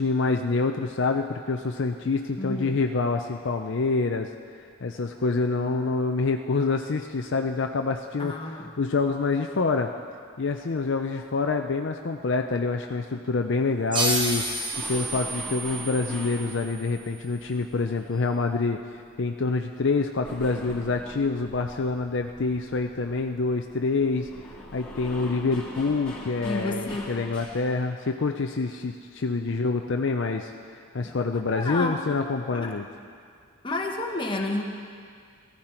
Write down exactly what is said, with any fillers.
time mais neutro, sabe? Porque eu sou santista, então de rival, assim, Palmeiras, essas coisas eu não, não me recuso a assistir, sabe? Então eu acabo assistindo os jogos mais de fora. E assim, os jogos de fora é bem mais completo ali, eu acho que é uma estrutura bem legal e, e pelo fato de ter alguns brasileiros ali de repente no time, por exemplo, o Real Madrid tem em torno de três, quatro brasileiros ativos, o Barcelona deve ter isso aí também, dois, três, aí tem o Liverpool, que é, que é da Inglaterra. Você curte esse estilo de jogo também, mas mais fora do Brasil, ah, ou você não acompanha muito? Mais ou menos.